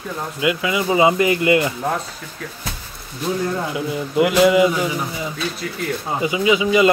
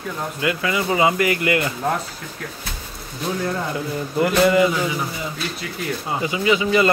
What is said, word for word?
red final बोल हम भी एक लेगा लास्ट शिप के दो ले रहा है दो ले रहा है तो समझो समझो